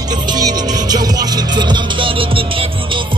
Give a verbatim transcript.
defeated. John Washington, I'm better than everyone.